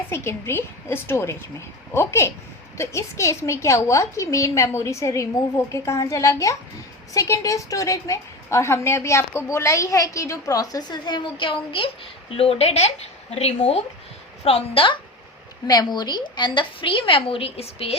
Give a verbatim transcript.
Secondary storage में। Okay, तो इस केस में क्या हुआ कि मेन मेमोरी से रिमूव होके कहाँ चला गया, सेकेंडरी स्टोरेज में। और हमने अभी आपको बोला ही है कि जो प्रोसेसेस हैं वो क्या होंगी, loaded and removed from the memory and the free memory space